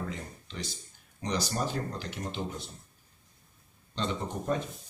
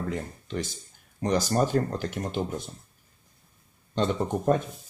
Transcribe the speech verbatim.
проблем. То есть мы рассматриваем вот таким вот образом. Надо покупать